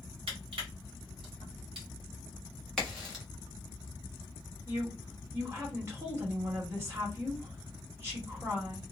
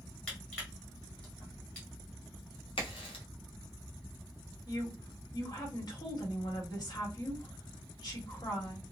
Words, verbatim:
You, you haven't told anyone of this, have you? She cried.